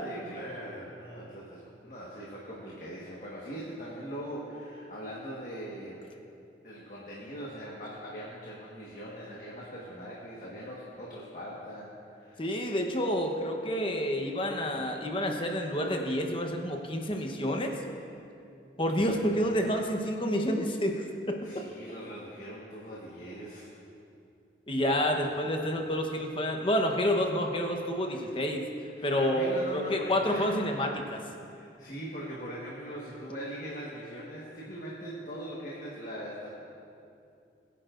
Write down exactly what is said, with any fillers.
No, sí, fue complicadísimo. Bueno, sí, es que también luego, hablando de, del contenido, o sea, más, había muchas más misiones, había más personajes, había los otros faltas. Sí, de hecho, creo que iban a, iban a hacer en lugar de diez, iban a ser como quince misiones. Por Dios, ¿por qué nos dejamos en cinco misiones? Sí, nos redujeron todos a diez. Y ya después de eso, todos los Halo fueron. Bueno, Halo dos no, Halo dos tuvo dieciséis, pero creo que cuatro fueron cinemáticas. Sí, porque por ejemplo, si tú eliges las misiones, simplemente todo lo que es la,